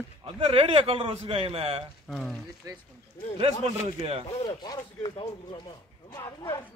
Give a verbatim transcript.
அந்த radio colour வச்சிருக்காங்க trace பண்றதுக்கு